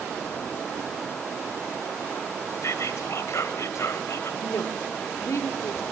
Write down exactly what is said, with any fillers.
Dit is Marco in Zuid-Landen.